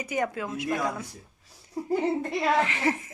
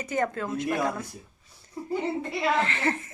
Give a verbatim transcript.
yapıyormuş bakalım. Hindi